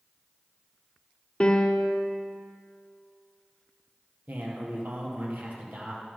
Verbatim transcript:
And are we all going to have to die?